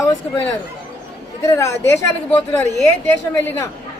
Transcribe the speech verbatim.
పోయినారు, ఇతర దేశాలకు పోతున్నారు. ఏ దేశం వెళ్ళినా